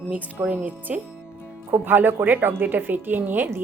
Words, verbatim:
Mixed করে নিচ্ছি। খুব ভালো করে টক দইটা ফেটিয়ে নিয়ে